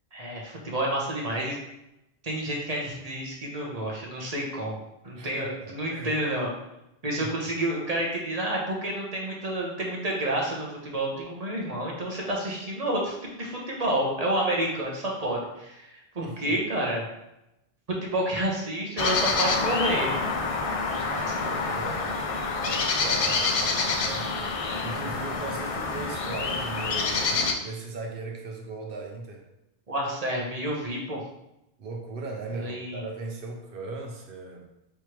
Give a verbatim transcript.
É, futebol é massa demais. E tem gente que ainda diz que não gosta, não sei como. Não tenho, não entendo, não. Ver se eu conseguir. O cara que diz, ah, é porque não tem muita, não tem muita graça no futebol. Eu digo, meu irmão, então você tá assistindo outro tipo de futebol. É o americano, só pode. Por quê, cara? Futebol que assiste, eu só faço correr. Ontem eu vi o conceito de gol histórico do, desse zagueiro que fez o gol da Inter. O Acerbi, eu vi, pô. Loucura, né, meu? O cara E venceu o câncer.